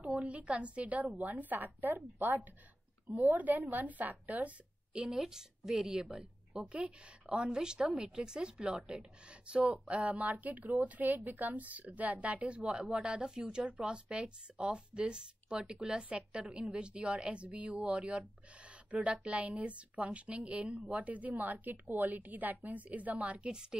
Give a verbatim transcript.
only consider one factor but more than one factors in its variable, okay, on which the matrix is plotted. So uh, market growth rate becomes that that is what what are the future prospects of this particular sector in which your S B U or your product line is functioning in. What is the market quality? That means, is the market stable?